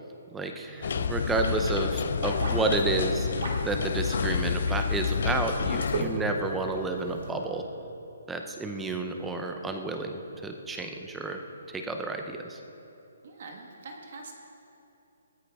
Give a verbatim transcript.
Like, regardless of of what it is that the disagreement about is about, you you never wanna live in a bubble that's immune or unwilling to change or take other ideas. Yeah, fantastic.